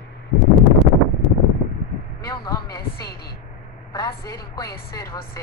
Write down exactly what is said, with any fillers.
Meu nome é Siri. Prazer em conhecer você.